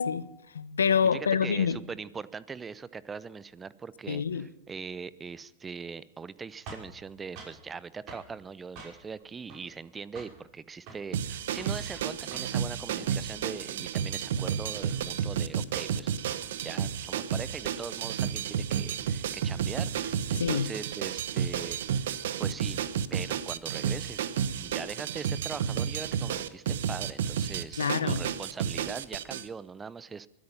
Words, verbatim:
Sí, Y pero, fíjate pero que es dime, súper importante eso que acabas de mencionar porque sí, eh, este, ahorita hiciste mención de, pues ya vete a trabajar, ¿no? Yo, yo estoy aquí y se entiende y porque existe, si no ese rol, también esa buena comunicación de, y también ese acuerdo eh, mutuo de, ok, pues ya somos pareja y de todos modos alguien tiene que, que chambear. sí, Entonces, este, pues sí, pero cuando regreses, ya dejaste de ser trabajador y ahora te convertiste en padre. Entonces, tu claro, responsabilidad ya cambió, no nada más es